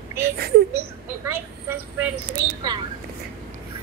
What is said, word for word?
And my best friend's name tag.